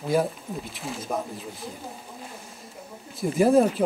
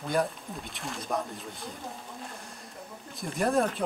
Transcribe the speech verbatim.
We are in between these boundaries right here. So the other archaeology